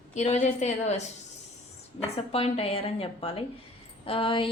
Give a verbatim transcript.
ఈరోజైతే ఏదో డిసప్పాయింట్ అయ్యారని చెప్పాలి.